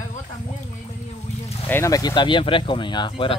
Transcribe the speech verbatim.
Eh, no, me quita bien fresco, men, afuera.